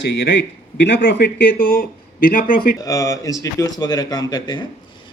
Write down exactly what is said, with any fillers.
चाहिए, राइट। बिना प्रॉफिट के तो बिना प्रॉफिट इंस्टीट्यूट्स वगैरह काम करते हैं।